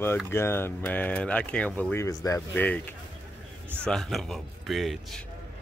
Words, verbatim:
A gun, man. I can't believe it's that big. Son of a bitch.